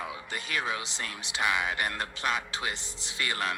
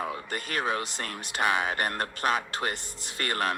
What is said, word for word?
The hero seems tired and the plot twists feel un-